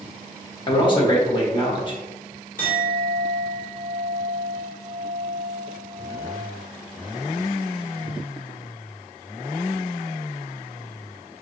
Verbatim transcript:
I would also gratefully acknowledge